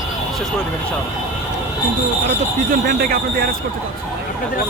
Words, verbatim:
শেষ করে দেবেন ইনশাআল্লাহ। কিন্তু তারা তো প্রিজন ভ্যানটাকে আপনাদের অ্যারেস্ট করতে চাচ্ছে, আপনাদের